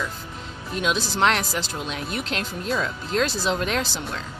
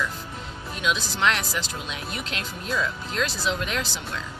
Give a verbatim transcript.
You know, this is my ancestral land. You came from Europe. Yours is over there somewhere.